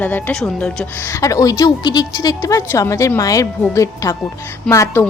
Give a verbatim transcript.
আলাদা একটা সৌন্দর্য। আর ওই যে উকি দিচ্ছি দেখতে পাচ্ছ আমাদের মায়ের ভোগের ঠাকুর মা তো